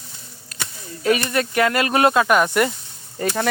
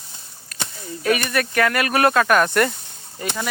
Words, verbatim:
এই যে যে ক্যানেলগুলো কাটা আছে এখানে